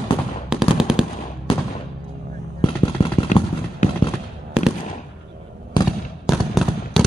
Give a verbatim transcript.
(no speech)